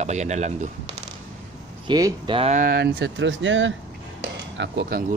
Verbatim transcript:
kat bahagian dalam tu. Okey, dan seterusnya aku akan